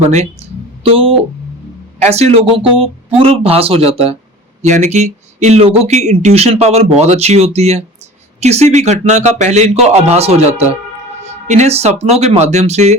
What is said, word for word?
बने तो ऐसे लोगों को पूर्वाभास हो जाता है, यानी कि इन लोगों की इंट्यूशन पावर बहुत अच्छी होती है। किसी भी घटना का पहले इनको आभास हो जाता है। इन्हें सपनों के माध्यम से